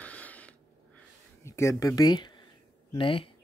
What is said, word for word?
You good, baby? Nay?